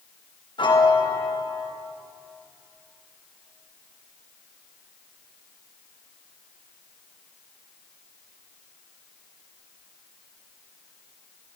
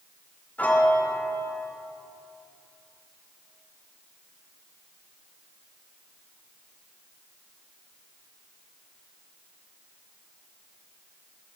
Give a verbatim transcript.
(no speech)